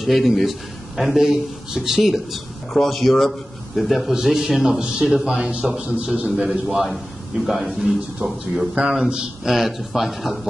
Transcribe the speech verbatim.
negotiating this, and they succeeded. Across Europe, the deposition of acidifying substances, and that is why you guys need to talk to your parents uh, to find out